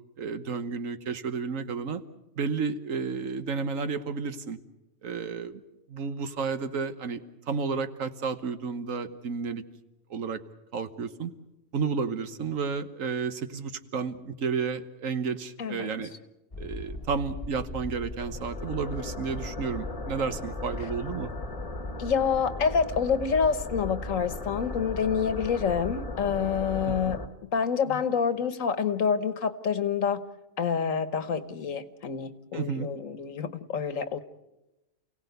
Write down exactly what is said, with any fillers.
eee, döngünü keşfedebilmek adına belli, eee, denemeler yapabilirsin. Eee, bu bu sayede de, hani, tam olarak kaç saat uyuduğunda dinlenik olarak kalkıyorsun, bunu bulabilirsin ve, eee, sekiz buçuktan geriye en geç, eee, yani, Evet. eee, tam yatman gereken saati bulabilirsin diye düşünüyorum. Ne dersin, bu faydalı olur mu? Ya, evet, olabilir aslına bakarsan. Bunu deneyebilirim. Eee, bence ben dördün sa hani, dördün kaplarında, eee, daha iyi, hani, Hı hı. uyuyorum, duyuyorum, öyle